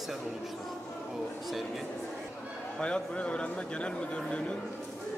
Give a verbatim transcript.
eser olmuştur bu sergi. Hayat Boyu Öğrenme Genel Müdürlüğü'nün